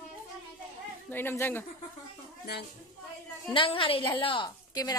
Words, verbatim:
Nói nằm răng rồi. Nâng. Nâng hai đây là lò. Camera.